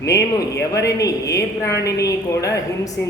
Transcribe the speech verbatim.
మేము ఎవరిని ఏ ప్రాణిని కూడా హింసించ